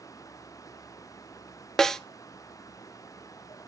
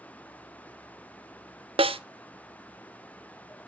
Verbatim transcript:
(no speech)